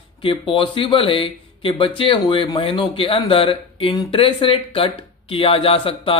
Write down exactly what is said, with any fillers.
कि पॉसिबल है कि बचे हुए महीनों के अंदर इंटरेस्ट रेट कट किया जा सकता